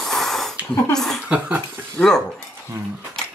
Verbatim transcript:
有点味儿。嗯。